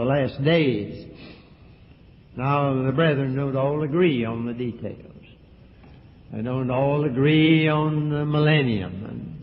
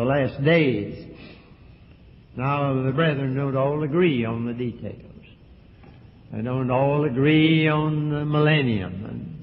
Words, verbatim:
the last days. Now, the brethren don't all agree on the details. They don't all agree on the millennium and